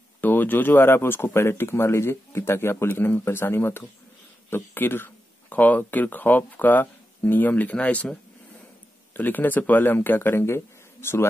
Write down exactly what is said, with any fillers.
तो जो जो आ रहा है आप उसको पहले टिक मार लीजिए कि ताकि आपको लिखने में परेशानी मत हो। तो किरखॉफ किरखॉफ का नियम लिखना है इसमें। तो लिखने से पहले हम क्या करेंगे, शुरुआत